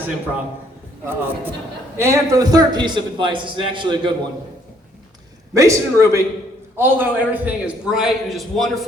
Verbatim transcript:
Improv. Um, and for the third piece of advice, this is actually a good one. Mason and Ruby, although everything is bright and just wonderful,